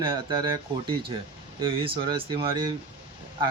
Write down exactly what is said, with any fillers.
અત્યારે ખોટી છે. એ વીસ વર્ષથી મારી